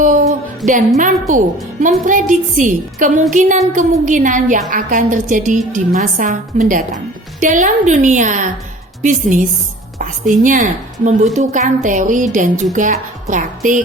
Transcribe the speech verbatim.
dan mampu memprediksi kemungkinan-kemungkinan yang akan terjadi di masa mendatang. Dalam dunia bisnis, pastinya membutuhkan teori dan juga praktik